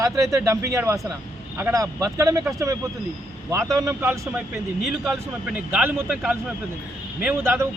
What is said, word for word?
రాత్రి అయితే dumping yard వాసన, అక్కడ బతకడమే కష్టమైపోతుంది. వాతావరణం కాలుష్యం అయిపోయింది, నీళ్లు కాలుష్యం అయిపోయింది, గాలి మొత్తం కాలుష్యం అయిపోయింది. మేము దాదాపు